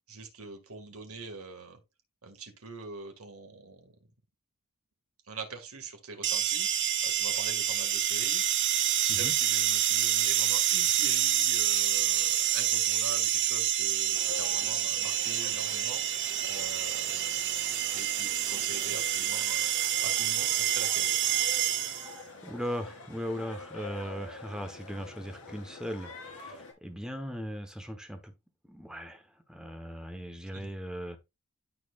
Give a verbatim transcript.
Juste, heu, pour me donner, heu, un petit peu, heu, ton un aperçu sur tes ressentis. Bah, tu m'as parlé de pas mal de séries. Si Mmh jamais mh. tu devais me tu devais me donner vraiment une série, heu, incontournable, quelque chose que qui t'a vraiment, heu, marqué énormément, heu, et que tu conseillerais absolument, heu, à tout le monde, ça serait laquelle? Ouh là, ouh là, ouh là, heu, ah, si je devais en choisir qu'une seule, eh bien, heu, sachant que je suis un peu ouais, heu, allez, je dirais, heu